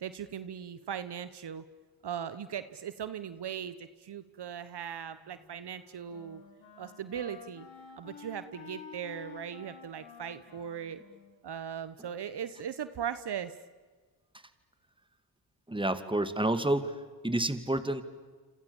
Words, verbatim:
that you can be financial. Uh, you get it's so many ways that you could have like financial uh, stability, uh, but you have to get there, right? You have to like fight for it. Um, so it, it's it's a process. Yeah, of course. And also, it is important.